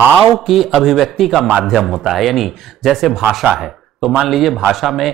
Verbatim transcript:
भाव की अभिव्यक्ति का माध्यम होता है। यानी जैसे भाषा है, तो मान लीजिए भाषा में